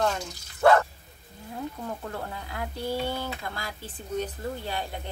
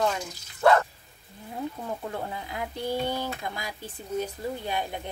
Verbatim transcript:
Kumukulo ng ating kamatis, sibuyas, luya. Ilagay